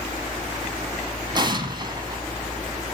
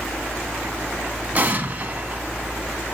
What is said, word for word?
(no speech)